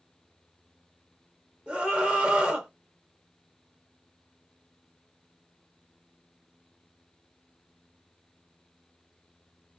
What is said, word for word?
(no speech)